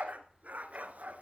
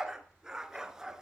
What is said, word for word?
(no speech)